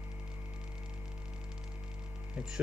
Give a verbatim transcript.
Hep şu